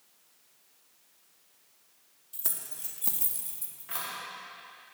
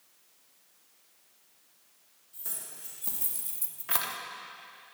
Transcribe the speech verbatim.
(no speech)